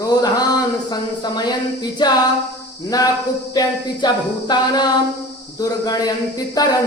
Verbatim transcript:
क्रोधान् संशमयन्ति च न कुप्यन्ति च भूतानां दुर्गणयन्ति तरन्ति।